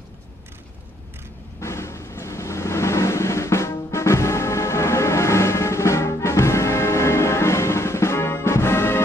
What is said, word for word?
(no speech)